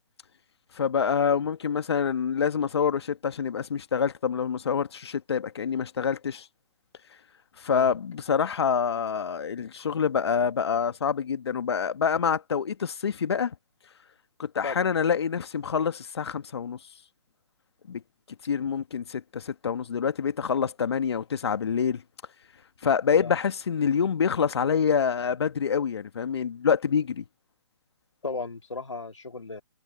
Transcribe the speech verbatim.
فبقى ممكن مثلًا لازم أصوّر روشتة عشان يبقى اسمي اشتغلت، طب لو ما صوّرتش روشتة يبقى كإني ما اشتغلتش. فبصراحة الشغل بقى بقى صعب جدًا، وبقى بقى مع التوقيت الصيفي بقى، كنت طبعًا. أحيانًا ألاقي نفسي مخلّص الساعة خمسة ونص بالكتير ممكن ستة، ستة ونص، دلوقتي بقيت أخلّص تمانية وتسعة بالليل. فبقيت آه. باحس إن اليوم بيخلص عليّا بدري أوي يعني فاهم، يعني الوقت بيجري. طبعًا بصراحة الشغل